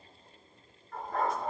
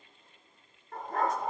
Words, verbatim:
(no speech)